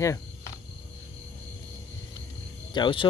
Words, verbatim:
ha. Chậu số